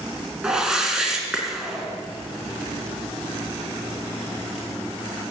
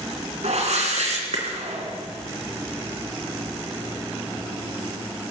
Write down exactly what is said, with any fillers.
(no speech)